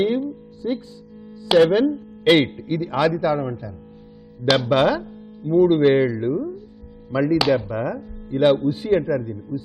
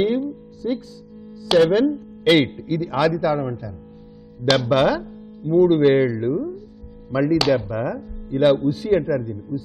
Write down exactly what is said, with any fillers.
Six seven eight ఇది ఆది తాళం అంటారు. దెబ్బ మూడు వేళ్ళు, మళ్ళీ దెబ్బ, ఇలా ఉసి అంటారు దీన్ని.